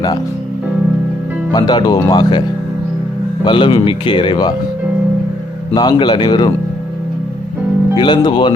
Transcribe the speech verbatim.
மன்றாடுவோமாக. வல்லமை மிக்க இறைவா, நாங்கள் அனைவரும் இழந்து போன